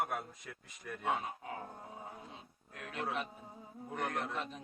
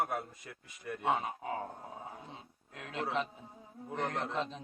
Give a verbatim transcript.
kalmış hep işler yani. Ana, aa, öyle Bura, kadın, buraları, öyle kadın